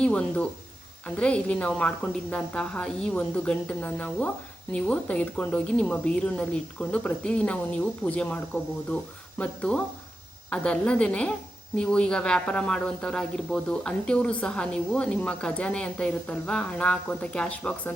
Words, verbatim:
ಈ ಒಂದು ಅಂದರೆ ಇಲ್ಲಿ ನಾವು ಮಾಡ್ಕೊಂಡಿದ್ದಂತಹ ಈ ಒಂದು ಗಂಟನ್ನು ನಾವು ನೀವು ತೆಗೆದುಕೊಂಡೋಗಿ ನಿಮ್ಮ ಬೀರುನಲ್ಲಿ ಇಟ್ಕೊಂಡು ಪ್ರತಿದಿನವೂ ನೀವು ಪೂಜೆ ಮಾಡ್ಕೋಬಹುದು. ಮತ್ತು ಅದಲ್ಲದೇ ನೀವು ಈಗ ವ್ಯಾಪಾರ ಮಾಡುವಂಥವ್ರಾಗಿರ್ಬೋದು, ಅಂಥವರು ಸಹ ನೀವು ನಿಮ್ಮ ಖಜಾನೆ ಅಂತ ಇರುತ್ತಲ್ವ, ಹಣ ಹಾಕುವಂಥ ಕ್ಯಾಶ್ ಬಾಕ್ಸ್ ಅಂತ